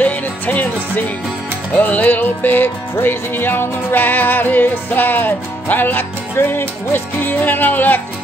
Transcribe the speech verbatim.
State of Tennessee, a little bit crazy on the rowdy side. I like to drink whiskey and I like to